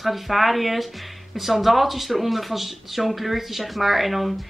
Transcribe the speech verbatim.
Stradivarius. Met sandaaltjes eronder van zo'n kleurtje zeg maar. En dan